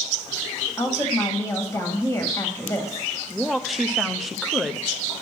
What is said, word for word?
I'll take my meals down here after this. Walk she found she could,